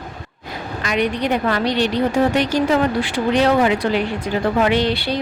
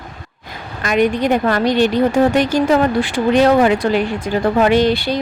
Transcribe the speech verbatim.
আর এদিকে দেখো আমি রেডি হতে হতেই কিন্তু আমার দুষ্টু বুড়িও ঘরে চলে এসেছিল। তো ঘরে এসেই